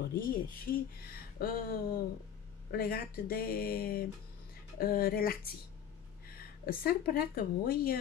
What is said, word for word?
și uh, legat de uh, relații. S-ar părea că voi